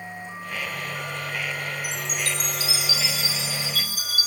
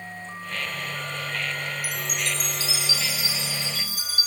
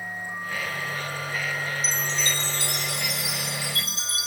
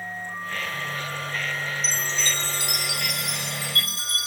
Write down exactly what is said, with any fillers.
(no speech)